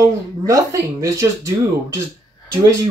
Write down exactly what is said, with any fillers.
nothing. It's just do. Just do as you